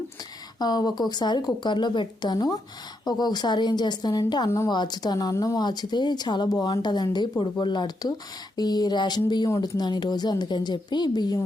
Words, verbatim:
ఒక్కొక్కసారి కుక్కర్లో పెడతాను, ఒక్కొక్కసారి ఏం చేస్తానంటే అన్నం వాచుతాను. అన్నం వాచితే చాలా బాగుంటుందండి పొడి పొడిలాడుతూ. ఈ రేషన్ బియ్యం వండుతున్నాను ఈరోజు, అందుకని చెప్పి బియ్యం